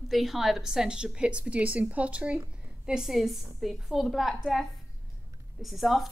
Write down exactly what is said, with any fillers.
the higher the percentage of pits producing pottery. This is the before the Black Death, this is after